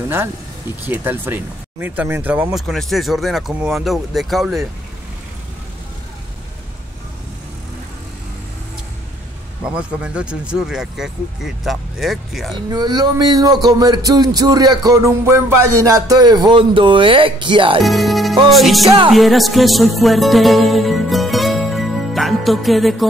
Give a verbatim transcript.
y quieta el freno. Mirta, mientras vamos con este desorden acomodando de cable, vamos comiendo chunchurria, qué cuquita. Eh, y no es lo mismo comer chunchurria con un buen vallenato de fondo, eh, que hay. Si supieras que soy fuerte, tanto que de